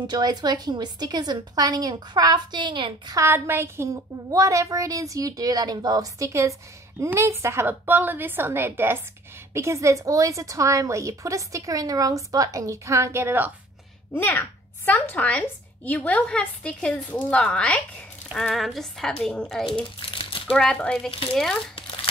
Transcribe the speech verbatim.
enjoys working with stickers and planning and crafting and card making, whatever it is you do that involves stickers, needs to have a bottle of this on their desk, because there's always a time where you put a sticker in the wrong spot and you can't get it off. Now, sometimes you will have stickers like, I'm um, just having a grab over here,